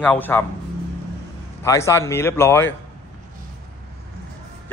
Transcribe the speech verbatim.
เงาฉ่ำท้ายสั้นมีเรียบร้อย